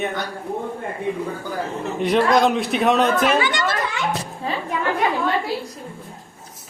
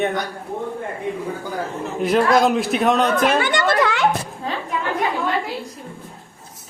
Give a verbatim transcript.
হিসেবকে এখন মিষ্টি খাওয়ানো হচ্ছে।